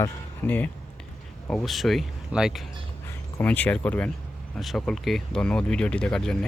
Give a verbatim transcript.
নিয়ে অবশ্যই like comment share করবেন। আর সকলকে ধন্যবাদ ভিডিওটি দেখার জন্য।